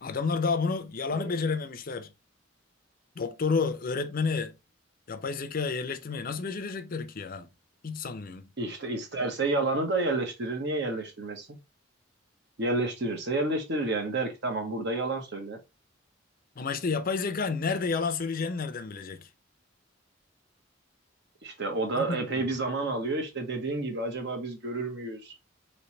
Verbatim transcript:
Adamlar daha bunu yalanı becerememişler. Doktoru, öğretmeni yapay zekaya yerleştirmeyi nasıl becerecekler ki ya? Hiç sanmıyorum. İşte isterse yalanı da yerleştirir. Niye yerleştirmesin? Yerleştirirse yerleştirir yani. Der ki tamam burada yalan söyle. Ama işte yapay zeka nerede yalan söyleyeceğini nereden bilecek? İşte o da epey bir zaman alıyor. İşte dediğin gibi acaba biz görür müyüz?